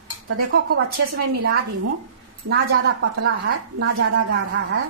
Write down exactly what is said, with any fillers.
तो देखो खूब अच्छे से मैं मिला दी हूँ, ना ज्यादा पतला है ना ज्यादा गाढ़ा है।